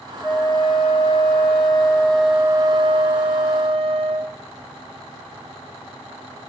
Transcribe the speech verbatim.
(no speech)